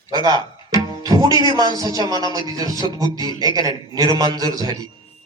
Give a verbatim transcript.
बघा, थोडी बी माणसाच्या मनामध्ये जर सद्बुद्धी आहे का नाही निर्माण जर झाली